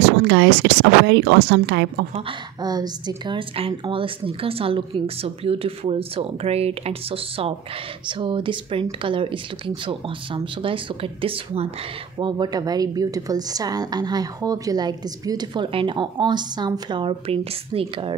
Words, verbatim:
This one, guys, it's a very awesome type of uh, uh, sneakers, and all the sneakers are looking so beautiful, so great, and so soft. So this print color is looking so awesome. So guys, look at this one. Wow, what a very beautiful style, and I hope you like this beautiful and awesome flower print sneaker.